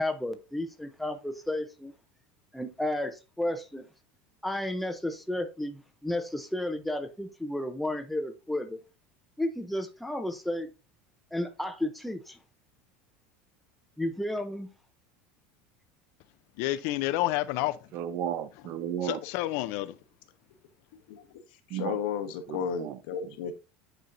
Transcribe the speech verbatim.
have a decent conversation and ask questions. I ain't necessarily necessarily got to hit you with a one-hitter quitter. We can just conversate, and I can teach you. You feel me? Yeah, King, that don't happen often. Shalom. Shalom. Shalom, Elder. Shalom, Zaquan. That was me.